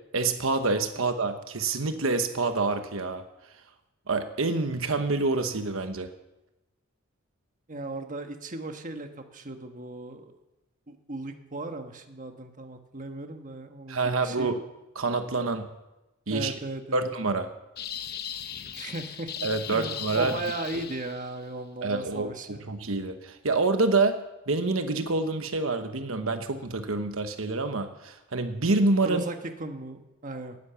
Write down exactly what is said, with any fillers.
Espada, Espada. Kesinlikle Espada ark ya. Ay, en mükemmeli orasıydı bence. Yani orada Ichigo şeyle kapışıyordu bu U- Ulik Poir ama şimdi adını tam hatırlamıyorum da onun Ha ha bu gençliği. kanatlanan Evet, yeşil. evet, Dört evet. numara. Evet, dört O numara. bayağı iyiydi ya onunla olan Evet, o, o savaşı. çok iyiydi. Ya orada da benim yine gıcık olduğum bir şey vardı. Bilmiyorum, ben çok mu takıyorum bu tarz şeyleri ama hani bir numaranın Kurosaki Kun mu? Aynen.